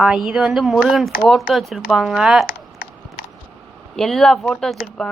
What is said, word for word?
இது வந்து முருகன் ஃபோட்டோ வச்சுருப்பாங்க, எல்லா ஃபோட்டோ வச்சுருப்பாங்க.